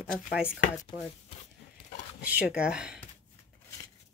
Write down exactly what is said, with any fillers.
of Vice Cardboard Sugar.